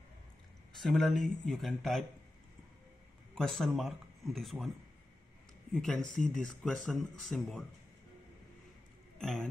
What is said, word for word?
Similarly, you can type question mark, this one. You can see this question symbol, and